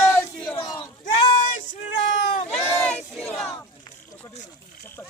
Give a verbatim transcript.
Jai Sriram Jai Sriram Jai Sriram